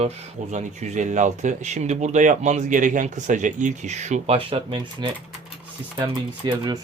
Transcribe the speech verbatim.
Ozan iki yüz elli altı. Şimdi burada yapmanız gereken kısaca ilk iş şu. Başlat menüsüne sistem bilgisi yazıyorsunuz.